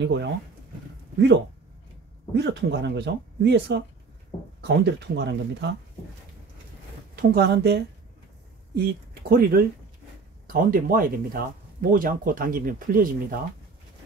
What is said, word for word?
이고요. 위로 위로 통과하는 거죠. 위에서 가운데로 통과하는 겁니다. 통과하는데 이 고리를 가운데 모아야 됩니다. 모으지 않고 당기면 풀려집니다.